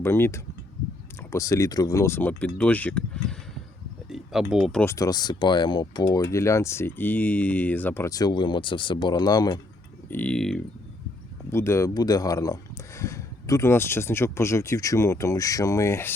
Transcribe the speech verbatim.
Бамід по селітру вносимо під дощик або просто розсипаємо по ділянці і запрацьовуємо це все боронами, і буде, буде гарно. Тут у нас часничок пожовтів. Чому? Тому що ми